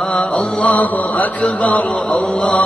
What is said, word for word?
الله أكبر الله